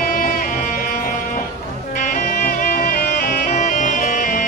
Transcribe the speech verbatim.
(no speech)